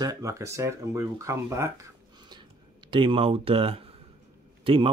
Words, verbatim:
set, like I said, and we will come back, demold the demold